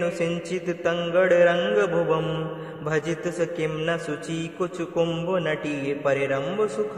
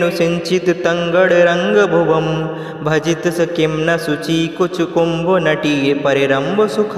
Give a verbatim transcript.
सिंचित तंगड़ रंग भुवम भजित स किम न सुचि कुछ कुंभ नटी परिरंभ सुख